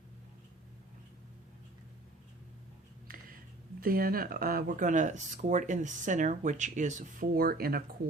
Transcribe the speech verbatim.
Then uh, we're going to score it in the center, which is four and a quarter.